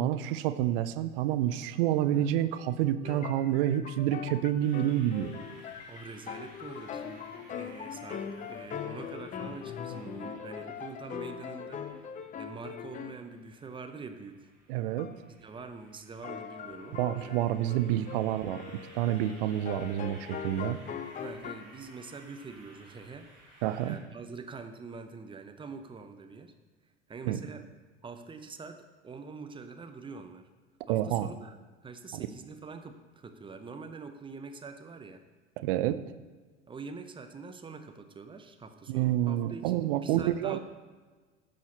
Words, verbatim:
Bana su satın desen, tamam mı? Su alabileceğin kafe dükkan kalmıyor. Hepsi direkt kepenk indiriyor gidiyor. Abi rezalet bu arada. Eee saat ona kadar falan açmışsın. Yani okulun tam meydanında e, marka olmayan bir büfe vardır ya büyük. Evet. Sizde var mı? Sizde var mı bilmiyorum ama. Var, var. Bizde bilkalar var. İki tane bilkamız var bizim o şekilde. Evet, evet. Biz mesela büfe diyoruz oraya. Yani bazıları kantin mantin diyor. Yani tam o kıvamda bir yer. Yani mesela hafta içi saat on on buçuğa kadar duruyor onlar. Hafta Oha. sonu da kaçta sekizde falan kapatıyorlar. Normalde okulun yemek saati var ya. Evet. O yemek saatinden sonra kapatıyorlar hafta sonu. Hmm. Hafta içi Ama bak bir o saat güzel. daha